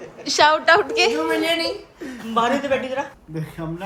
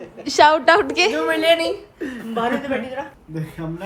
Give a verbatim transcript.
shout out की बाहर से बैठी जरा